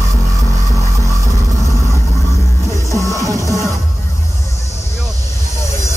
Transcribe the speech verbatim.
(no speech)